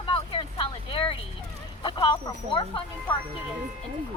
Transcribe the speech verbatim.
I'm out here in solidarity to call for more funding for our students and to